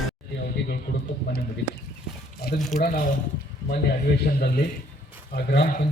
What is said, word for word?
ಅವಧಿಗಳು ಕೂಡ ಮೊನ್ನೆ ಮುಗಿತು. ಅದನ್ನು ಕೂಡ ನಾವು ಮೊನ್ನೆ ಅಧಿವೇಶನದಲ್ಲಿ ಆ ಗ್ರಾಮ